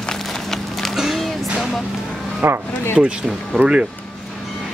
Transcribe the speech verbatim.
И сдоба. А, рулет. Точно, рулет.